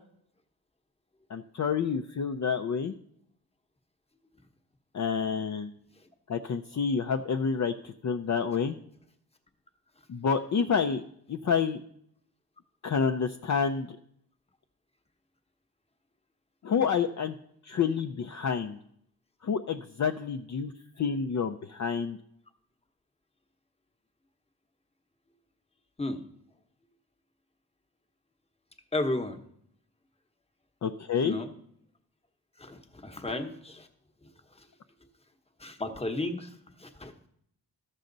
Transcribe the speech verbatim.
I'm sorry you feel that way, and I can see you have every right to feel that way. But if I if I can understand who are you actually behind, who exactly do you feel you're behind? Hmm. Everyone, you Okay, know, my friends, my colleagues,